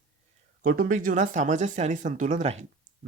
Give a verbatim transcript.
कौटुंबिक जीवनात सामंजस्य आणि संतुलन राहील.